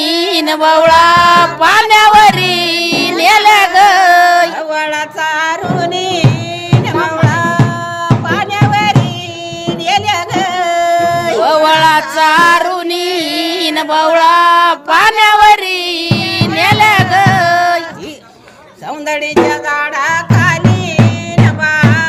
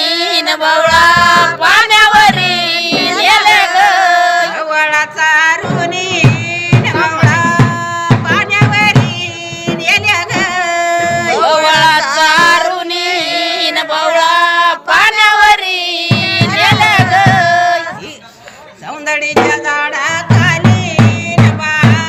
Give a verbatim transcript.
वळा पाण्यावरी नेले ग वळाचा रुनी वळा पाण्यावरी नेले ग वळाचा रुनी वळा पाण्यावरी नेले ग सौंदर्याच्या झाडा